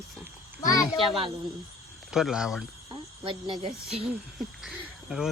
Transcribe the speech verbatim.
ચા વાલું થોડ લાવડ વડનગર